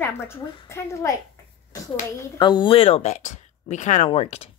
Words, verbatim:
that much. We kind of like played. A little bit. We kind of worked.